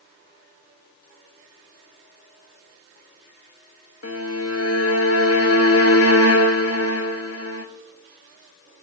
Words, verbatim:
(no speech)